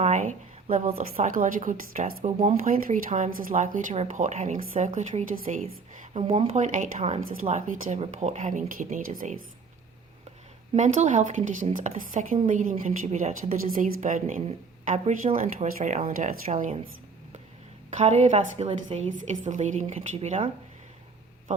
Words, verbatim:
high levels of psychological distress were one point three times as likely to report having circulatory disease and one point eight times as likely to report having kidney disease. Mental health conditions are the second leading contributor to the disease burden in Aboriginal and Torres Strait Islander Australians. Cardiovascular disease is the leading contributor,